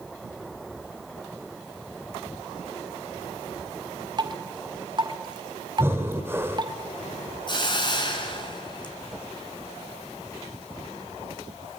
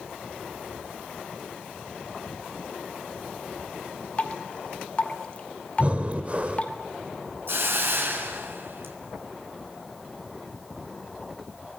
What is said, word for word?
(no speech)